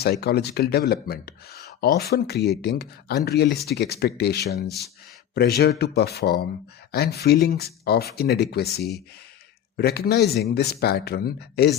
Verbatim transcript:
psychological development, often creating unrealistic expectations, pressure to perform, and feelings of inadequacy. Recognizing this pattern is